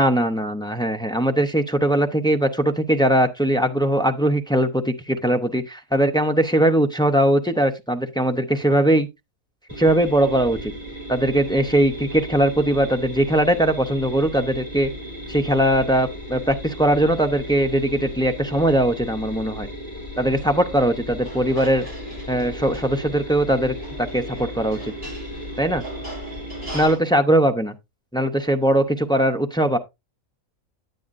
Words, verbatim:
না না না না, হ্যাঁ হ্যাঁ, আমাদের সেই ছোটবেলা থেকেই বা ছোট থেকে যারা অ্যাকচুয়ালি আগ্রহ আগ্রহী খেলার প্রতি, ক্রিকেট খেলার প্রতি, তাদেরকে আমাদের সেভাবে উৎসাহ দেওয়া উচিত, আর তাদেরকে আমাদেরকে সেভাবেই সেভাবেই বড় করা উচিত। তাদেরকে এ সেই ক্রিকেট খেলার প্রতি বা তাদের যে খেলাটাই তারা পছন্দ করুক, তাদেরকে সেই খেলাটা প্র্যাকটিস করার জন্য তাদেরকে ডেডিকেটেডলি একটা সময় দেওয়া উচিত আমার মনে হয়। তাদেরকে সাপোর্ট করা উচিত, তাদের পরিবারের আহ, স- সদস্যদেরকেও তাদের তাকে সাপোর্ট করা উচিত, তাই না? নাহলে তো সে আগ্রহ পাবে না, নাহলে তো সে বড় কিছু করার উৎসাহ পাবে।